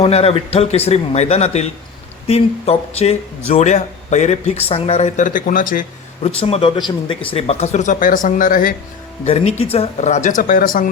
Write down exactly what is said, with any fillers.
होणाऱ्या विठ्ठल केसरी मैदानातील तीन टॉपचे जोड्या पैरे फिक्स सांगणार आहे. तर ते कोणाचे? वृत्सम द्वादश हिंद केसरी बकासूरचा पैरा सांगणार आहे, गर्निकीचा राजाचा पैरा सांगणार